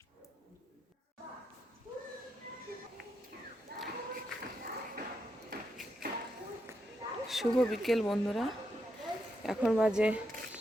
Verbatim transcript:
শুভ বিকেল বন্ধুরা, এখন বাজে